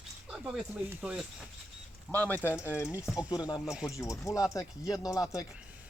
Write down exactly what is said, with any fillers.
No i powiedzmy, i to jest, mamy ten miks, o który nam, nam chodziło. Dwulatek, jednolatek,